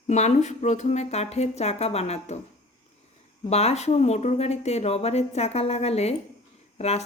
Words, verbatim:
মানুষ প্রথমে কাঠের চাকা বানাতো। বাস ও মোটর গাড়িতে রবারের চাকা লাগালে রাস্তা